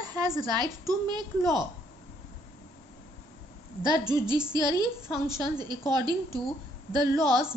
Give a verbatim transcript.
has right to make law. The judiciary functions according to the laws